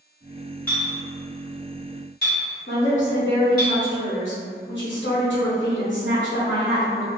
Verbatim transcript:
My lips had barely touched hers when she started to her feet and snatched up my hat and